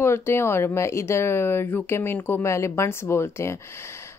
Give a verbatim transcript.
बोलते हैं और मैं इधर यूके में इनको मैले बंस बोलते हैं।